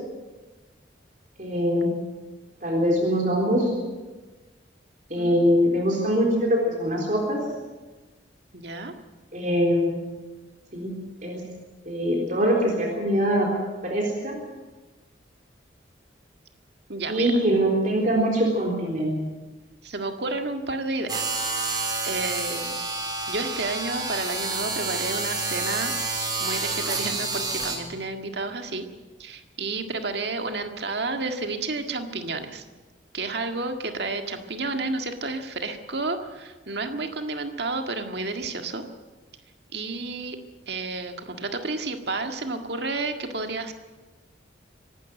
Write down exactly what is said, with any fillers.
eh, tal vez unos hongos. Eh, me gusta mucho lo que son las sopas. ¿Ya? Eh, sí, este, todo lo que sea comida fresca Ya, mira, y que no tenga mucho condimento. se me ocurren un par de ideas. Eh, yo este año, para el año nuevo, preparé una cena muy vegetariana porque también tenía invitados así. Y preparé una entrada de ceviche de champiñones, que es algo que trae champiñones, ¿no es cierto? Es fresco, no es muy condimentado, pero es muy delicioso. Y eh, como plato principal se me ocurre que podría